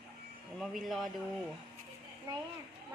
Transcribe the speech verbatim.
เดี๋ยวมาวินรอดูไหนอ่ะ